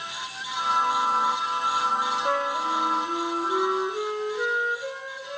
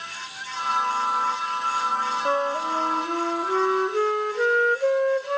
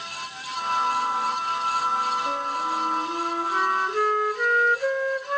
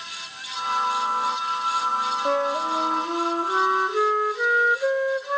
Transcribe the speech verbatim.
(no speech)